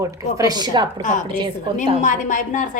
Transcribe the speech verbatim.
ఫ్రెష్గా అప్పుడు చేసుకొని మేము మాది మహబూబ్నగర్